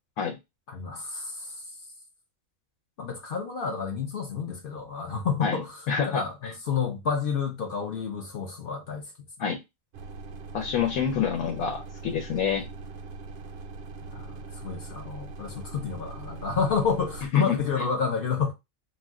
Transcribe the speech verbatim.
はい。あります。まあ、別にカルボナーラとかね、ミートソースでもいいんですけど、あの はい。ただ、そのバジルとかオリーブソースは大好きですね。はい。私もシンプルなのが好きですね。いやーすごいです。あの、私も作っていいのかななんか、あのうまくできるかわかんないけど。